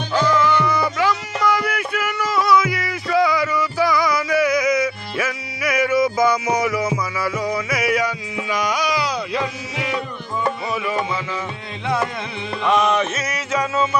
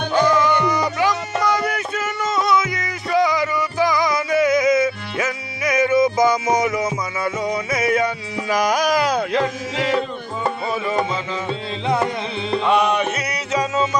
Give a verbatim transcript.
ಬ್ರಹ್ಮ ವಿಷ್ಣು ಈಶ್ವರು ತಾನೇ ఎన్నెరు బాములు మనలోనే అన్నా ఎన్నెరు బాములు మన ఈ జనుమ